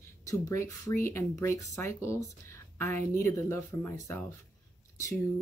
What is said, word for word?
To break free and break cycles, I needed the love for myself to